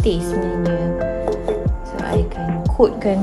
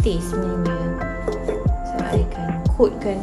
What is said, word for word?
taste ni. So I akan coatkan